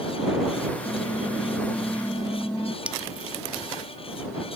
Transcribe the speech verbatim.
(no speech)